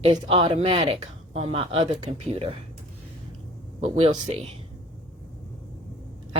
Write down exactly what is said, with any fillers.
it's automatic on my other computer, but we'll see.